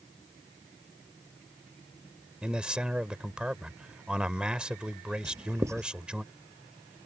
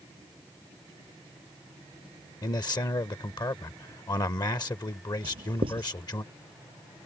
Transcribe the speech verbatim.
In the center of the compartment, on a massively braced universal joint.